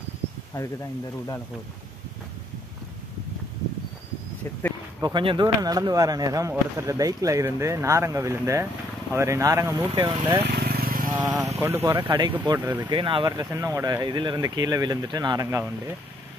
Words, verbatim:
அதுக்கு தான் இந்த ரூட்டால் போகுது. செத்து இப்போ கொஞ்சம் தூரம் நடந்து வர நேரம் ஒருத்தர் பைக்கில் இருந்து நாரங்க விழுந்த அவர் நாரங்க மூட்டை வந்து கொண்டு போகிற கடைக்கு போடுறதுக்கு நான் அவர்கிட்ட சின்னவோட இதிலிருந்து கீழே விழுந்துட்டு நாரங்கா உண்டு